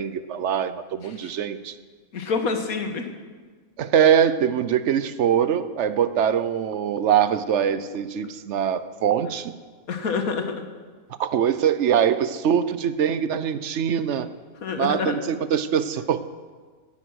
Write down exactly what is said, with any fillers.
pra lá e matou um monte de gente. Como assim, velho? É, teve um dia que eles foram, aí botaram larvas do Aedes aegypti na fonte, coisa, e aí foi surto de dengue na Argentina, mata não sei quantas pessoas.